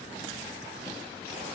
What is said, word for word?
(no speech)